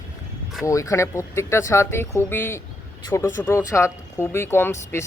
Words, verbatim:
তো এখানে প্রত্যেকটা ছাদই খুবই ছোট ছোট ছাদ, খুবই কম স্পেস